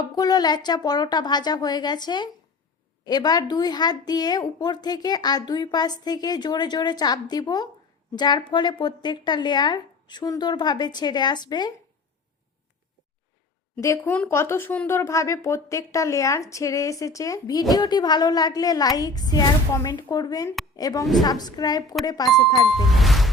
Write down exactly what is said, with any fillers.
সবগুলো ল্যাচা পরোটা ভাজা হয়ে গেছে। এবার দুই হাত দিয়ে উপর থেকে আর দুই পাশ থেকে জোরে জোরে চাপ দিব, যার ফলে প্রত্যেকটা লেয়ার সুন্দরভাবে ছেড়ে আসবে। দেখুন কত সুন্দরভাবে প্রত্যেকটা লেয়ার ছেড়ে এসেছে। ভিডিওটি ভালো লাগলে লাইক, শেয়ার, কমেন্ট করবেন এবং সাবস্ক্রাইব করে পাশে থাকবেন।